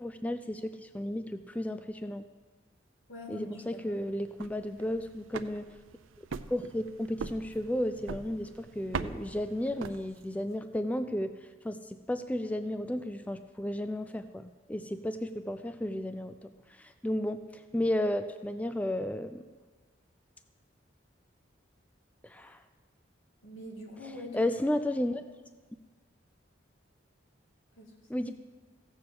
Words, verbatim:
au final, c'est ceux qui sont limite le plus impressionnants. Ouais, et c'est pour ça que les combats de boxe ou comme euh, pour les compétitions de chevaux, c'est vraiment des sports que j'admire, mais je les admire tellement que, enfin, c'est parce que je les admire autant que je, enfin, je pourrais jamais en faire, quoi. Et c'est parce que je peux pas en faire que je les admire autant. Donc bon, mais euh, de toute manière. Euh... Mais du coup, ouais, euh, sinon, attends, j'ai une autre question. Oui, dis.